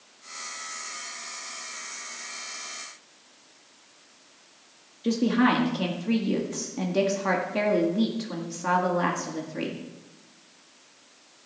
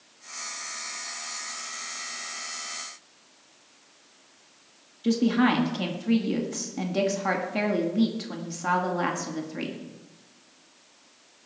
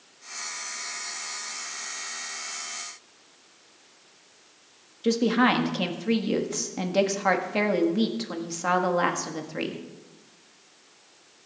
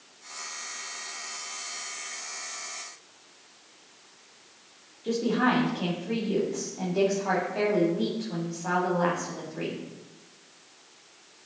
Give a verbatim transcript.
Just behind came three youths, and Dick's heart fairly leaped when he saw the last of the three.